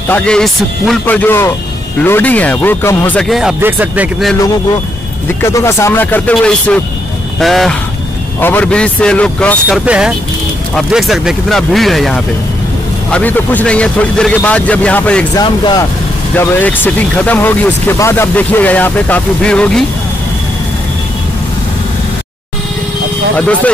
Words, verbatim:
ताकि इस पुल पर जो लोडिंग है वो कम हो सके। आप देख सकते हैं कितने लोगों को दिक्कतों का सामना करते हुए इस ओवर ब्रिज से लोग क्रॉस करते हैं। आप देख सकते हैं कितना भीड़ है यहाँ पे। अभी तो कुछ नहीं है, थोड़ी देर के बाद जब यहाँ पर एग्जाम का जब एक सीटिंग खत्म होगी उसके बाद आप देखिएगा यहाँ पे काफी भीड़ होगी। दोस्तों